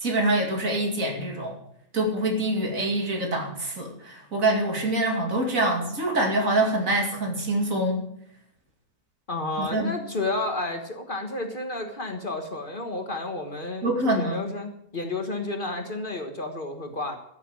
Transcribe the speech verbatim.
基本上也都是 A 减这种，都不会低于 A 这个档次。我感觉我身边人好像都是这样子，就是感觉好像很 nice 很轻松，好啊，那像主要哎，这我感觉这真的看教授，因为我感觉我们有可研究能。生研究生阶段还真的有教授会挂